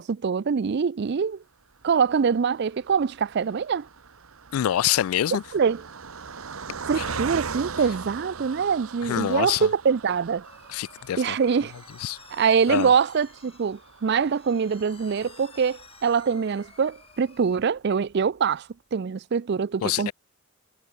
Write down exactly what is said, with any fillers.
toda ali e coloca o dedo numa arepa e come de café da manhã. Nossa, é Eu mesmo? falei, fritura assim, pesado, né? De- E ela Nossa, fica pesada. fica, deve E dar aí, vontade disso. aí ele Ah, gosta, tipo, mais da comida brasileira porque ela tem menos fri- fritura. Eu, eu acho que tem menos fritura do que você,